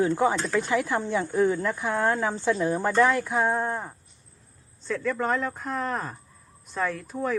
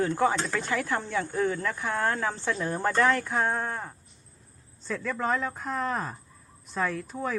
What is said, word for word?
อื่นก็อาจจะไปใช้ทำอย่างอื่นนะคะนำเสนอมาได้ค่ะเสร็จเรียบร้อยแล้วค่ะใส่ถ้วย